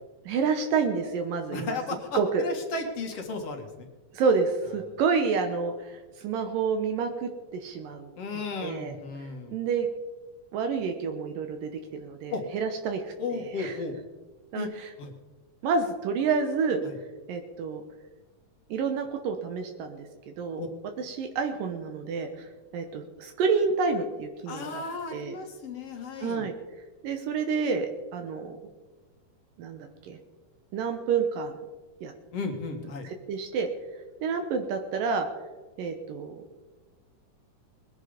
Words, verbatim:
減らしたいんですよ、まず、今やっすっぱ、あ、減らごく。したいっていう意識がそもそもあるんですね。そうです。すっごいあの、スマホを見まくってしまううーのん、うで、ん。んで、悪い影響も色々出てきてるので、お、減らしたいくおお、て。ほうほう。え、だからはい。まずとりあえはい。ず、えっと、いろんなことを試したんですけど、お。私 iPhone なので、えっと、スクリーンタイムっていう機能があっああ、ありまてすね、ははい。い。で、それで、あの、なんだっけ、何分間やうんうん、はい。設定して、で、何分経ったら、えっと